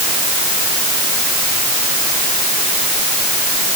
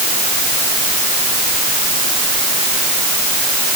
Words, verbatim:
(no speech)